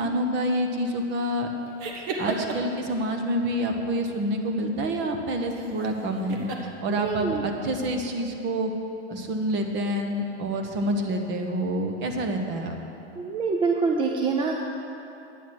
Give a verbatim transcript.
इंसानों का ये चीज़ों का आजकल के समाज में भी आपको ये सुनने को मिलता है या पहले से थोड़ा कम है? और आप अब अच्छे से इस चीज़ को सुन लेते हैं और समझ लेते हो, कैसा रहता है अब? नहीं, बिल्कुल देखिए ना